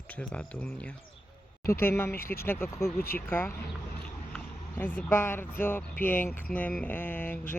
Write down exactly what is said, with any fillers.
Odpoczywa dumnie. Tutaj mamy ślicznego kogucika z bardzo pięknym e,